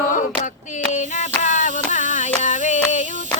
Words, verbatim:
ભક્તિના ભાવમાં આવે